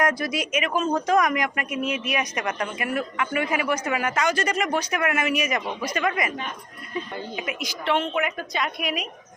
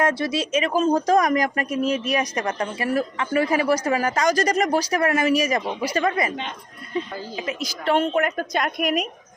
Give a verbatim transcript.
যদি এরকম হতো আমি আপনাকে নিয়ে দিয়ে আসতে পারতাম, কিন্তু আপনি ওইখানে বসতে পারেন না। তাও যদি আপনি বসতে পারেন আমি নিয়ে যাব, বুঝতে পারবেন? একটা স্ট্রং করে একটা চা খেয়ে নিই।